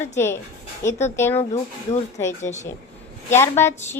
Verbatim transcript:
છે એ તો તેનું દુઃખ દૂર થઈ જશે. ત્યારબાદ શિવ